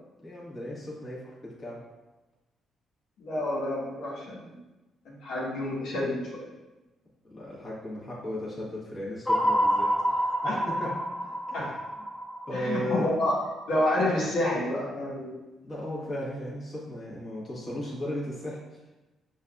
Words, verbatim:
Liam, de rest tot mij voor het kan. لا والله بكره عشان الحاج متشدد شويه. لا الحاج من حقه يتشدد في العين السخنة بالذات. آه، هو لو عارف الساحل بقى يعني. لا هو كفاية العين السخنة يعني ما توصلوش لدرجة السحر.